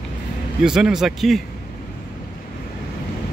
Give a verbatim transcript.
E os ônibus aqui